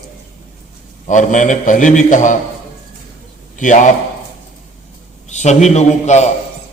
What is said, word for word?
और मैंने पहले भी कहा कि आप सभी लोगों का